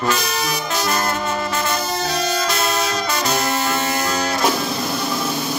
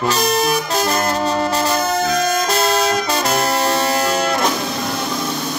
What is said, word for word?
(no speech)